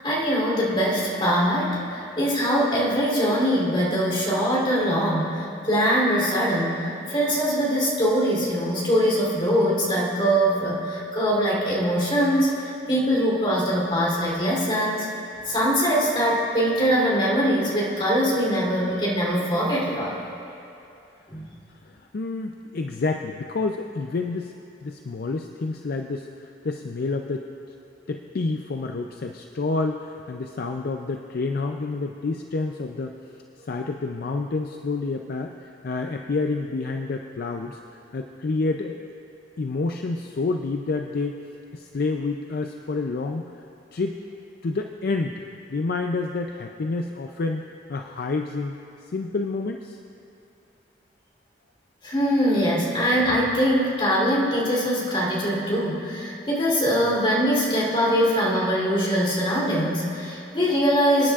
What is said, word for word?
And you know, the best part is how every journey, whether short or long, planned or sudden, fills us with the stories, you know, stories of roads that curve, curve like emotions, people who crossed our paths like lessons, sunsets that painted our memories with colors we never, we can never forget at all. Mm, exactly, because even this the smallest things like this, the smell of the the tea from a roadside stall and the sound of the train honking in the distance of the sight of the mountains slowly appa- uh, appearing behind the clouds uh, create emotions so deep that they stay with us for a long trip to the end. Remind us that happiness often uh, hides in simple moments. Hmm, yes, and I think traveling teaches us gratitude too. Because uh, when we step away from our usual surroundings, we realize